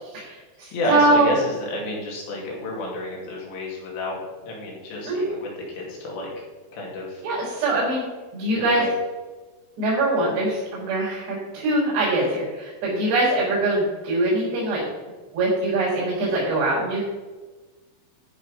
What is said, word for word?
Yeah, so I guess So is that I mean, just like we're wondering if there's ways without I mean, just mhm, even with the kids to like kind of yeah, so, I mean, do you guys minimize. number one, there's I'm gonna have two ideas here, but do you guys ever go do anything, like, with you guys and the kids, like, go out and do